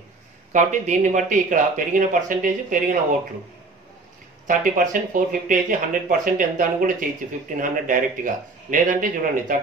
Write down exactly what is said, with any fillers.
కాబట్టి దీన్ని బట్టి ఇక్కడ పెరిగిన పర్సెంటేజ్ పెరిగిన ఓట్లు థర్టీ పర్సెంట్ ఫోర్ ఫిఫ్టీ అయితే హండ్రెడ్ పర్సెంట్ ఎంత అని కూడా చేయొచ్చు ఫిఫ్టీన్ హండ్రెడ్ డైరెక్ట్గా. లేదంటే చూడండి